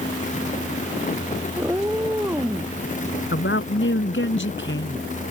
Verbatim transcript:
Ooh, about near Genji Cave.